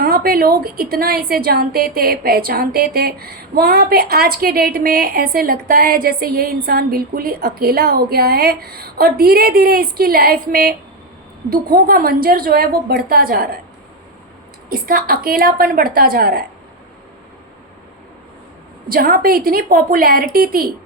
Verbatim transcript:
वहाँ पे लोग इतना इसे जानते थे, पहचानते थे, वहाँ पे आज के डेट में ऐसे लगता है जैसे ये इंसान बिल्कुल ही अकेला हो गया है और धीरे धीरे इसकी लाइफ में दुखों का मंजर जो है वो बढ़ता जा रहा है, इसका अकेलापन बढ़ता जा रहा है। जहाँ पे इतनी पॉपुलैरिटी थी